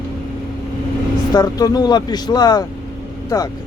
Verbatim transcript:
Стартонула, пішла. Так,